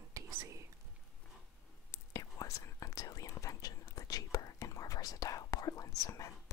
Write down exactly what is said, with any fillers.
D C. It wasn't until the invention of the cheaper and more versatile Portland cement